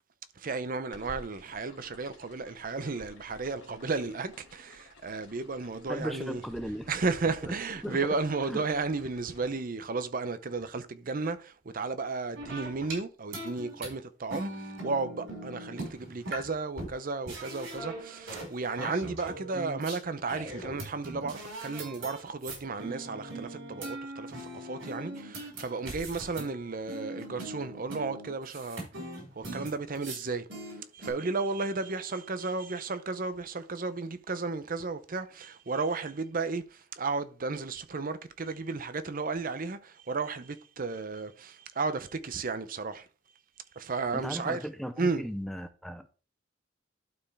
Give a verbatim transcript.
في اي نوع من انواع الحياه البشريه القابله الحياه البحريه القابله للاكل بيبقى الموضوع يعني بيبقى الموضوع يعني بالنسبه لي خلاص بقى انا كده دخلت الجنه، وتعالى بقى اديني المنيو او اديني قائمه الطعام واقعد بقى انا خليك تجيب لي كذا وكذا وكذا وكذا. ويعني عندي بقى كده ملكه، انت عارف يمكن انا الحمد لله بعرف اتكلم وبعرف اخد ودي مع الناس على اختلاف الطبقات واختلاف الثقافات يعني. فبقوم جايب مثلا الجرسون اقول له اقعد كده يا باشا، هو الكلام ده بيتعمل ازاي؟ فيقول لي لا والله ده بيحصل كذا وبيحصل كذا وبيحصل كذا وبنجيب كذا من كذا وبتاع. واروح البيت بقى ايه، اقعد انزل السوبر ماركت كده اجيب الحاجات اللي هو قال لي عليها واروح البيت اقعد افتكس يعني بصراحه. فمش عارف ممكن